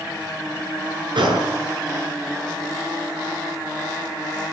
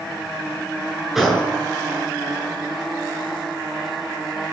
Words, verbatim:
(no speech)